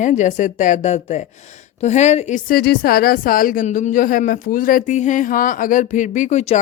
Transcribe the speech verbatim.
हैं, जैसे तय दर तय। तो खैर इससे जी सारा साल गंदम जो है महफूज रहती हैं। हाँ, अगर फिर भी कोई